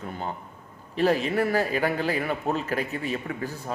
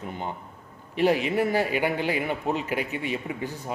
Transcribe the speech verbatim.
இல்லை என்னென்ன இடங்களில் என்னென்ன பொருள் கிடைக்கிது, எப்படி பிஸ்னஸ்